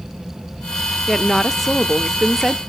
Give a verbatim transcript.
Yet not a syllable has been said.